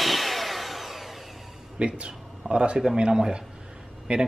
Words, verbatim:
Listo, ahora sí terminamos ya. Miren